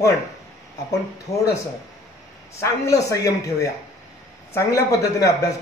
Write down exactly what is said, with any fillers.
पण आपण थोडंसं चांगलं संयम ठेवूया, चांगल्या पद्धतीने अभ्यास